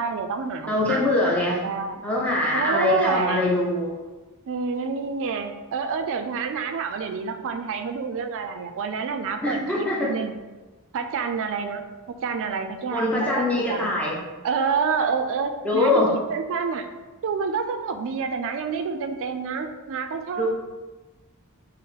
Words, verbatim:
ใช่เดี๋ยวต้องหาเราแค่เบื่อไงเราต้องหาอะไรทำอะไรดูเออนั่นนี่ไงเออเออเดี๋ยวนะน้าถามว่าเดี๋ยวนี้ละครไทยเขาดูเรื่องอะไรอ่ะวันนั้นน่ะน้าเปิดคลิปหนึ่งพระจันทร์อะไรนะพระจันทร์อะไรนะบนพระจันทร์มีกระต่ายเออเออเออดูคลิปสั้นๆอ่ะดูมันก็สนุกดีแต่น้ายังไม่ได้ดูเต็มๆนะน้าก็ชอบ